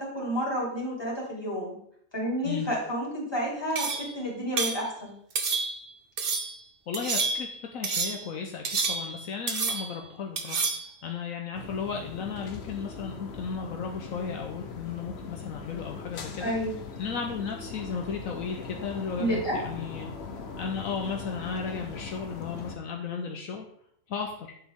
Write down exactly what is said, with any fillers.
تاكل مرّة واتنين وتلاتة في اليوم، فاهمني؟ ف إمم. فممكن ساعتها تحس إن الدنيا بقت أحسن. والله هي فكرة فاكهة عشوائية كويسة أكيد طبعًا، بس يعني أنا لأ ما جرّبتهاش بصراحة، أنا يعني عارفة اللي هو اللي أنا ممكن مثلًا قُلت إن أنا أجرّبه شوية أو قُلت إن أنا ممكن مثلًا أعمله أو حاجة زي كده، أيوه. إن أنا أعمل لنفسي زي ما تقولي توقيت كده للوجبات، للأكل. يعني أنا آه مثلًا أنا راجع من الشغل اللي هو مثلًا قبل ما أنزل الشغل، فهافطر.